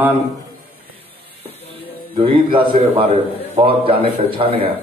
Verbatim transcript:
जो ईदगाह से हमारे बहुत जाने पहचाने हैं।